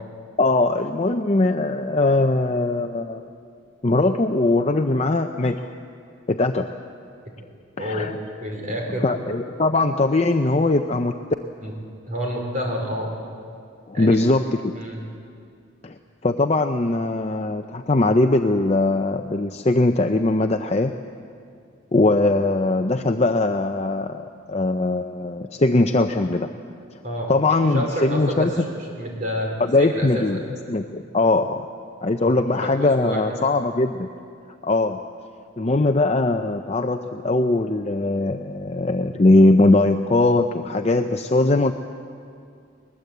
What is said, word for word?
اه المهم آه مراته والراجل اللي معاها ماتوا، اتقتلوا. وفي الاخر فطبعا طبيعي ان هو يبقى مت... هو المتهم اه تقريبا. بالظبط كده. مم. فطبعا آه، اتحكم عليه بال... آه، بالسجن تقريبا مدى الحياة، ودخل بقى آه، سجن شاوشنك ده. اه طبعا شاوشانك سجن اصلا لسه شاوشنك مش مش ده ده السجن اسم ال... الاساسي. اسم ال... اه اه عايز اقول لك بقى ده حاجة تويست واحد اه. صعبة جدا. اه المهم بقى اتعرض في الاول آه، لمضايقات وحاجات، بس هو زي ما